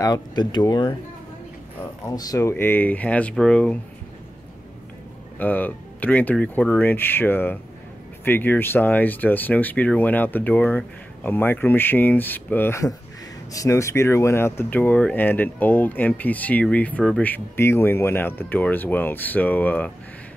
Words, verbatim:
out the door. Uh, also a Hasbro uh, three and three quarter inch uh, figure sized uh, snow speeder went out the door. A Micro Machines uh, snow speeder went out the door, and an old M P C refurbished B-Wing went out the door as well. So uh,